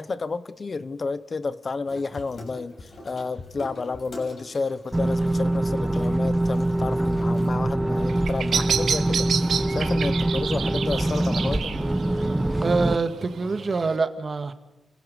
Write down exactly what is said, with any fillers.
لك أبواب كتير، إن أنت بقيت تقدر تتعلم أي حاجة أونلاين، آآ بتلعب ألعاب أونلاين، تشارك وتلاقي ناس بتشارك نفس الاهتمامات، ممكن تتعرف مع مع واحد معين تلعب معاه، حاجات زي كده. شايف إن التكنولوجيا والحاجات دي أثّرت على هوايتك؟ آآ التكنولوجيا لأ، ما